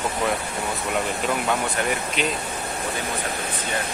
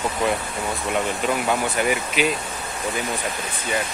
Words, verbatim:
Poco hemos volado el dron, vamos a ver qué podemos apreciar.